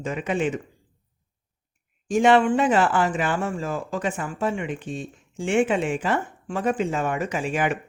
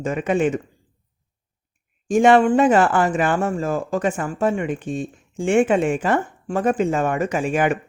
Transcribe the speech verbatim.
దొరకలేదు. ఇలా ఉండగా ఆ గ్రామంలో ఒక సంపన్నుడికి లేక లేక మగపిల్లవాడు కలిగాడు.